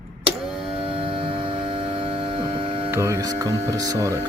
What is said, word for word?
To jest kompresorek.